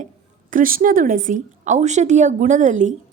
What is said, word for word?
ಕೃಷ್ಣ ತುಳಸಿ ಔಷಧಿಯ ಗುಣದಲ್ಲಿ